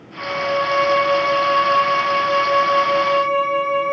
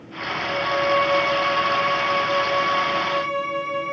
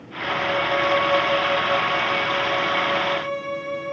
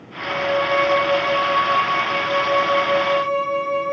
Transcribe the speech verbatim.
(no speech)